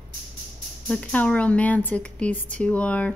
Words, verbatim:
Look how romantic these two are.